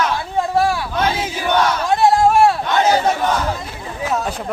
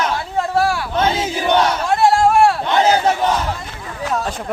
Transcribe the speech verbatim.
पाणी अडवा, पाणी जिरवा, झाडे लावा, झाडे जगवा.